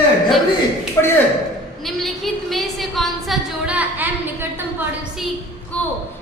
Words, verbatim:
जल्दी पढ़िए। निम्नलिखित में से कौन सा जोड़ा एम निकटतम पड़ोसी को